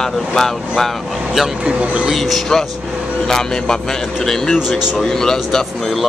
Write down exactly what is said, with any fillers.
A lot, of, lot, lot of young people relieve stress, you know what I mean, by venting through their music. So, you know, that's definitely a lot.